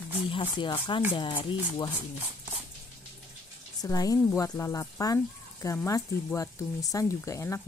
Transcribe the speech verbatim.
dihasilkan dari buah ini. Selain buat lalapan, gamas dibuat tumisan juga enak.